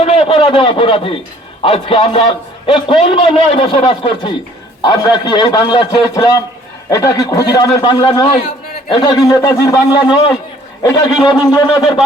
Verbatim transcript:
অপরাধে অপরাধী। আজকে আমরা এই কোন বাংলায় বসবাস করছি? আমরা কি এই বাংলা চেয়েছিলাম? এটা কি ক্ষুদিরামের বাংলা নয়? এটা কি নেতাজির বাংলা নয়? এটা কি রবীন্দ্রনাথের